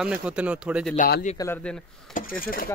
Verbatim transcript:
सामने खोते ने थोड़े जे लाल जे कलर दे ने। इसे